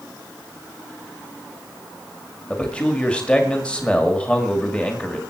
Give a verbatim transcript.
A peculiar stagnant smell hung over the anchorage.